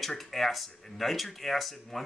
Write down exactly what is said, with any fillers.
nitric acid. And nitric acid, one